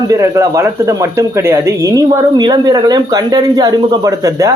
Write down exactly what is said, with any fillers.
வீரர்களை வளர்த்தது மட்டும் கிடையாது, இனி வரும் இளம் வீரர்களையும் கண்டறிஞ்சு அறிமுகப்படுத்துறத